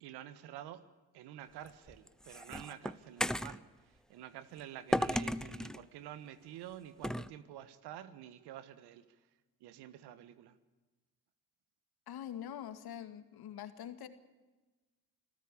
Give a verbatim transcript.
y lo han encerrado en una cárcel, pero no en una cárcel normal, en una cárcel en la que no le dicen ni por qué lo han metido, ni cuánto tiempo va a estar, ni qué va a ser de él. Y así empieza la película. Ay, no, o sea, bastante